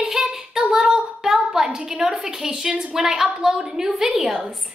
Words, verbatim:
and hit the little bell button to get notifications when I upload new videos.